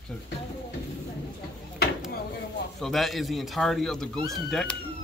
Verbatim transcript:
So that is the entirety of the Ghosty deck.